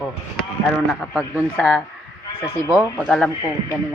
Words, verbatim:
Lalo na kapag dun sa sa Cebu, pag alam ko ganun